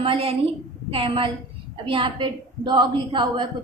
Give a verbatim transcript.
Camel यानी camel. अब यहाँ पे डॉग लिखा हुआ है।